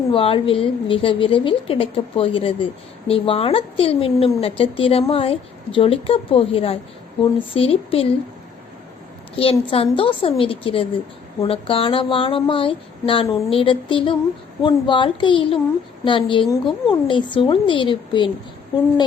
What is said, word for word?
வாழ்வில் மிக விரைவில் கிடைக்கப் போகிறது. நீ வானத்தில் மின்னும் நட்சத்திரமாய் ஜொலிக்கப் போகிறாய். உன் சிரிப்பில் என் சந்தோஷம் இருக்கிறது. உனக்கான வானமாய் நான் உன்னிடத்திலும் உன் வாழ்க்கையிலும் நான் எங்கும் உன்னை சூழ்ந்து இருப்பேன். உன்னை